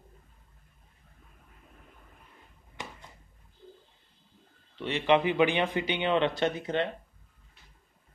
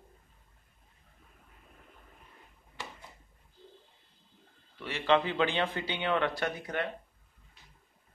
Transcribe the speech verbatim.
तो ये काफ़ी बढ़िया फिटिंग है और अच्छा दिख रहा है।